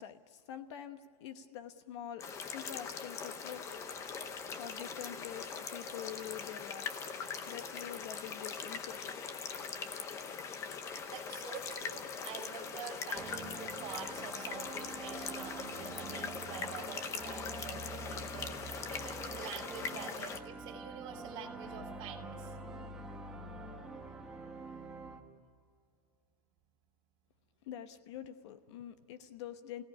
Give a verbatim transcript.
Right. Sometimes it's the small interacting people or different ways people live their life that leave the biggest impression. That's so true. I remember traveling to parts of Southeast Asia amazed by diversity and simplicity. Even language barrier, it's a universal language of kindness. That's beautiful. Mm, it's those gentle